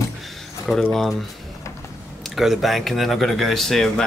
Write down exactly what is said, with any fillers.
Got to um go to the bank, and then I've got to go see a